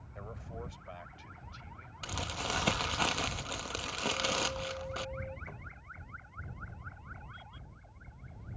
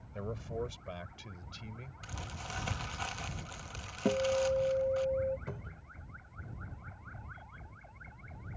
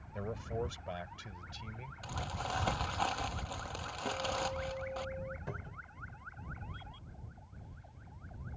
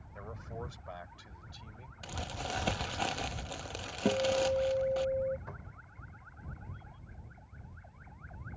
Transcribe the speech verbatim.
Then we'll force back to the teaming.